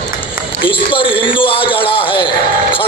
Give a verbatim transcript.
इस पर हिंदू आज अड़ा है।